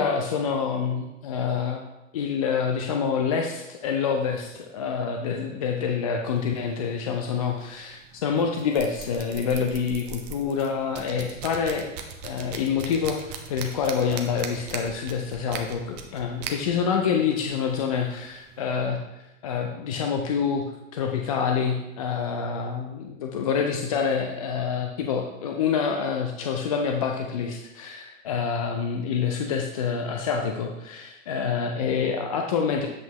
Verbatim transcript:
sono uh, il, diciamo, l'est e l'ovest uh, de- de- del continente, diciamo, sono, sono molto diverse a livello di cultura e pare uh, il motivo per il quale voglio andare a visitare il sud-est asiatico, uh, perché ci sono anche lì, ci sono zone uh, uh, diciamo più tropicali. Uh, vorrei visitare uh, tipo una, uh, c'ho sulla mia bucket list ehm, il sud-est asiatico eh, e attualmente